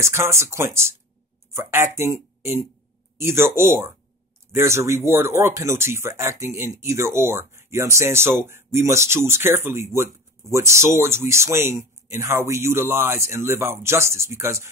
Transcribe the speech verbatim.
There's consequence for acting in either or. There's a reward or a penalty for acting in either or. You know what I'm saying? So we must choose carefully what, what swords we swing and how we utilize and live out justice, because